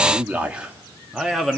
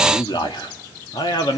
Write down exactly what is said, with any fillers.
new life. I have a